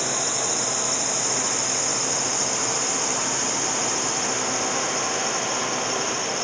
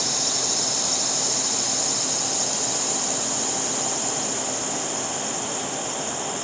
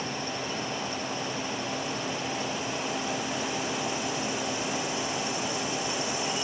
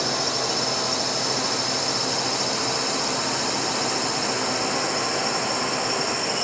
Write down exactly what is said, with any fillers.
(no speech)